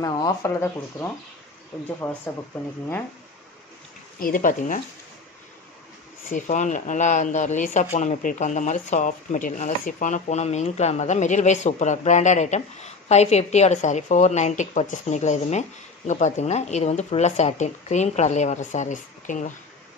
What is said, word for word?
நான் ஆஃபரில் தான் கொடுக்குறோம், கொஞ்சம் ஃபாஸ்ட்டாக புக் பண்ணிக்கோங்க. இது பார்த்திங்கன்னா சிஃபானில் நல்லா அந்த லீஸாக பூனம் எப்படி இருக்கும் அந்த மாதிரி சாஃப்ட் மெட்டீரியல், நல்லா சிஃபான பூனம் மெயின் கிளாஸ் மாதிரி தான். மெட்டீரியல் வைஸ் சூப்பராக branded item. Five ஃபிஃப்டியோட sari four நைன்ட்டிக்கு purchase பண்ணிக்கலாம் எதுவுமே. இங்கே பார்த்திங்கன்னா இது வந்து ஃபுல்லாக சாட்டின் க்ரீம் கலர்லேயே வர சாரீஸ். ஓகேங்களா.